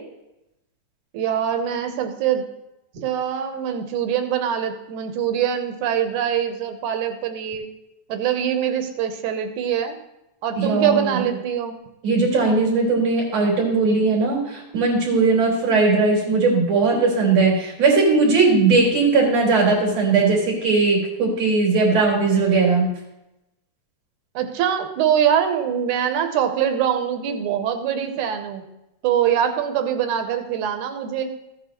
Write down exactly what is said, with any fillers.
यार मैं सबसे अच्छा मंचूरियन बना ले, मंचूरियन, फ्राइड राइस और पालक पनीर, मतलब ये मेरी स्पेशलिटी है। और तुम क्या बना यार लेती हो? ये जो चाइनीज में तुमने आइटम बोली है ना, मंचूरियन और फ्राइड राइस मुझे बहुत पसंद है। वैसे मुझे बेकिंग करना ज्यादा पसंद है, जैसे केक, कुकीज या ब्राउनीज वगैरह। अच्छा, तो यार मैं ना चॉकलेट ब्राउनी की बहुत बड़ी फैन हूँ। तो यार तुम कभी बनाकर खिलाना मुझे।